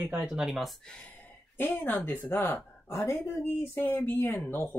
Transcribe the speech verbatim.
正解となります。A なんですが、アレルギー性鼻炎の